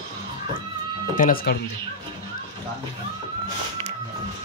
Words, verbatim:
त्यांनाच काढून दे.